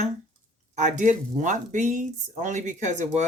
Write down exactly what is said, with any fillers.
I did want beads only because it was